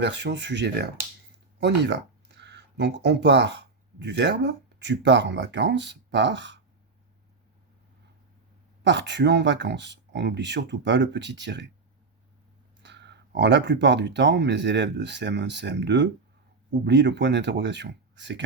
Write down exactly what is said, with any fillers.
version sujet-verbe. On y va. Donc, on part du verbe. Tu pars en vacances. Pars. Pars-tu en vacances? On n'oublie surtout pas le petit tiret. Alors, la plupart du temps, mes élèves de C M un, C M deux oublient le point d'interrogation. C'est